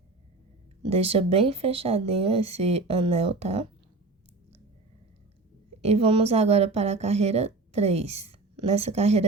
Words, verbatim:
Deixa bem fechadinho esse anel, tá? E vamos agora para a carreira três. Nessa carreira